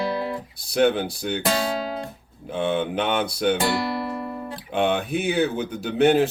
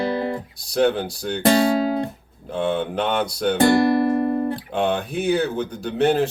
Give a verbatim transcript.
seven six, uh, non seven. Uh, here with the diminished